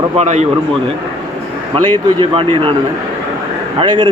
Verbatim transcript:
புறப்பாடாகி வரும்போது மலையத்துவிஜய பாண்டியனானவன் அழகர்